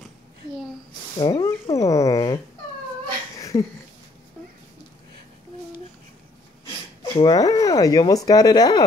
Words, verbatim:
Yeah. Oh. Wow, you almost got it out.